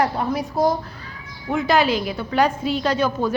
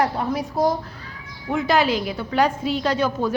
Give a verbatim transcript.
तो हम इसको उल्टा लेंगे तो प्लस थ्री का जो अपोजिट